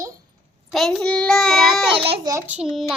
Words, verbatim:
pencil చిన్న